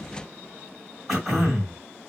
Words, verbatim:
(no speech)